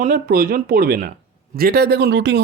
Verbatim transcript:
প্রয়োজন পড়বে না, যেটাই দেখুন রুটিন